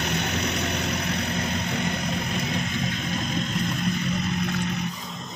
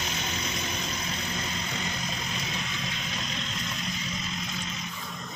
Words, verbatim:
(no speech)